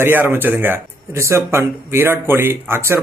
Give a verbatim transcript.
தெரிய ஆரம்பிச்சதுங்க. ரிஷப் பண்ட், விராட் கோலி, அக்ஷர்